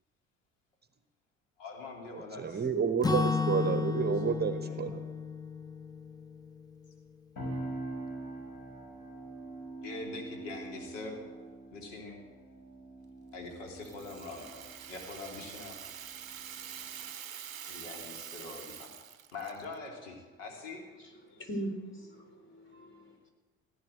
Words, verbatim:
Cioè, mi overta తీసుకోవాలి అది over time తీసుకోవాలి. یه دکی گنگستر بچینیم اگه خواستی خودم را یا خودم بشینم گنگستر رو بکنم. مرجان افتی هستی؟